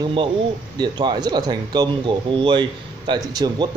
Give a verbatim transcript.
những mẫu điện thoại rất là thành công của Huawei tại thị trường quốc tế.